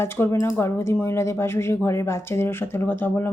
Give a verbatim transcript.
কাজ করবে না, গর্ভবতী মহিলাদের পাশাপাশি ঘরের বাচ্চাদেরও সতর্কতা অবলম্বন